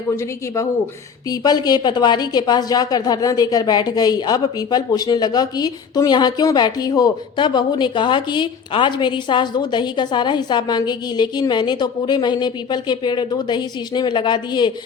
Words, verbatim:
कुंजली की बहू पीपल के पतवारी के पास जाकर धरना देकर बैठ गई। अब पीपल पूछने लगा कि तुम यहाँ क्यों बैठी हो। तब बहू ने कहा कि आज मेरी सास दूध दही का सारा हिसाब मांगेगी, लेकिन मैंने तो पूरे महीने पीपल के पेड़ दूध दही सींचने में लगा दिए।